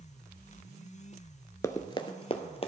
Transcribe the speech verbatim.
(no speech)